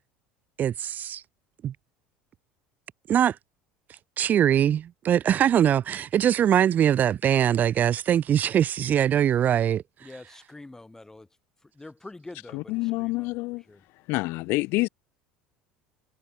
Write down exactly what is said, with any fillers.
It's not cheery, but I don't know. It just reminds me of that band, I guess. Thank you, J C C. I know you're right. Yeah, it's screamo metal. It's they're pretty good though. Screamo but it's screamo metal. For sure. Nah, they these